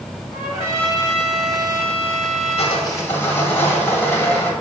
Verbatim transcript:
(no speech)